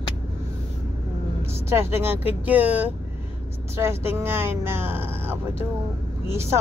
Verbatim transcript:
hmm, stres dengan kerja, stres dengan uh, apa tu, risau